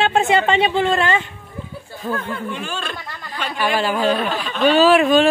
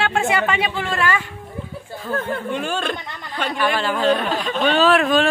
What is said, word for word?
Persiapannya Bu Lurah. Bulur. Aman, aman, aman. Bulur, bulur.